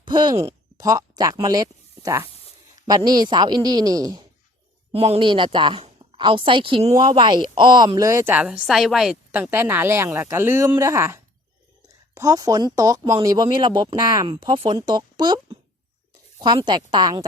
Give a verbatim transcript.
เพิ่งเพาะจากเมล็ดจ้ะบัดนี้สาวอินดี้นี่มองนี่นะจ้ะเอาใส่ขิงงัวไว้อ้อมเลยจ้ะใส่ไว้ตั้งแต่หนาแรงแล้วก็ลืมเด้อค่ะพอฝนตกมองนี้ว่ามีระบบน้ำพอฝนตกปุ๊บความแตกต่าง